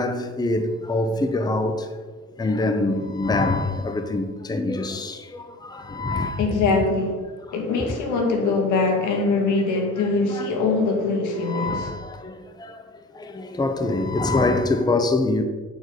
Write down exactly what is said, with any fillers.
Let it all figure out, and then bam, everything changes. Exactly. It makes you want to go back and reread it to see all the clues you miss. Totally. It's like to puzzle you